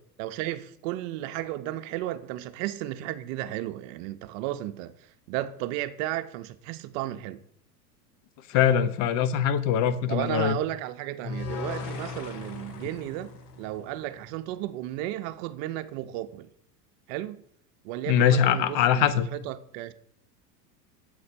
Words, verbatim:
لو شايف كل حاجة قدامك حلوة، انت مش هتحس ان في حاجة جديدة حلوة. يعني انت خلاص، انت ده الطبيعي بتاعك، فمش هتحس بطعم الحلو. فعلا، فدي اصلا حاجه كنت بقراها في طب كتب انا العربي. هقول لك على حاجة تانية دلوقتي. مثلا الجني ده لو قال لك عشان تطلب أمنية هاخد منك مقابل، حلو، وليكن ماشي، مثلا ع- على جزء من حسب. صحتك.